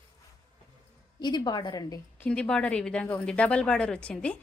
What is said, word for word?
ఇది బార్డర్ అండి, కింది బార్డర్ ఈ విధంగా ఉంది, డబల్ బార్డర్ వచ్చింది.